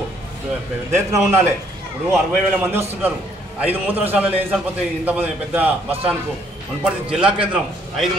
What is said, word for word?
పెద్ద ఎత్తున ఉండాలి. ఇప్పుడు అరవై వేల మంది వస్తుంటారు, ఐదు మూత్రశాలలు ఏం సరిపోతాయి ఇంతమంది పెద్ద బస్ స్టాండ్కు? మున్పటి జిల్లా కేంద్రం ఐదు